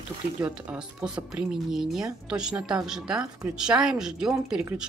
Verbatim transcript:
Тут идет способ применения. Точно так же, да, включаем, ждем, переключаем.